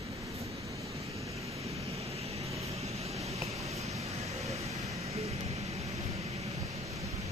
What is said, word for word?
(no speech)